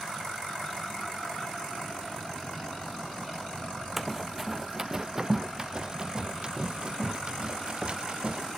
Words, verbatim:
(no speech)